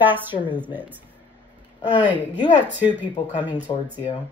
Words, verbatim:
faster movement. Uh, you have two people coming towards you.